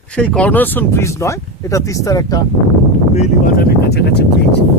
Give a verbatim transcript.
সেই coronation bridge নয়, এটা তিস্তার একটা বেইলি বাজারের কাছাকাছি ব্রিজ।